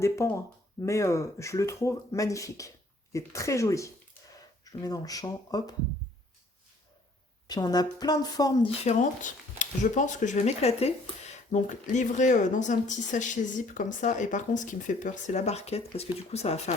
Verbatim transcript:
dépend, hein. Mais euh, je le trouve magnifique. Il est très joli. Je le mets dans le champ, hop. Puis on a plein de formes différentes. Je pense que je vais m'éclater. Donc livré euh, dans un petit sachet zip comme ça. Et par contre, ce qui me fait peur, c'est la barquette. Parce que du coup, ça va faire